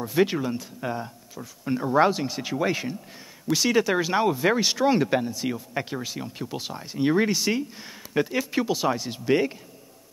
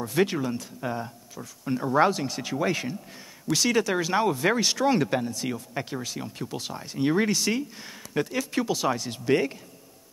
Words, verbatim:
or vigilant, uh, sort of an arousing situation, we see that there is now a very strong dependency of accuracy on pupil size. And you really see that if pupil size is big,